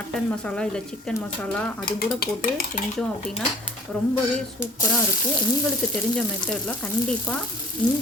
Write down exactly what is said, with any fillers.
Mutton masala இல்லை chicken masala அது கூட போட்டு செஞ்சோம் அப்படின்னா ரொம்பவே சூப்பராக இருக்கும். உங்களுக்கு தெரிஞ்ச மெத்தடில் கண்டிப்பாக இந்த